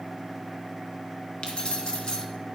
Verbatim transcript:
(no speech)